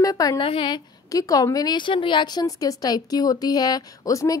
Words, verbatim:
में पढ़ना है कि कॉम्बिनेशन रिएक्शंस किस टाइप की होती है, उसमें